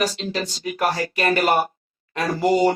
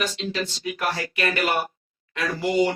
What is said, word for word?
intensity का है candela and mole